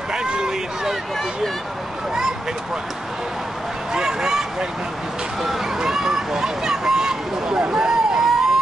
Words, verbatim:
Eventually, in another couple of years, pay the price. Yeah, right, right now, he's